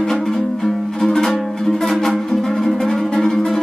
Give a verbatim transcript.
(no speech)